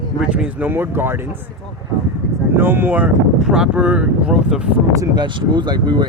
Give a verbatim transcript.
which means no more gardens, no more proper growth of fruits and vegetables like we were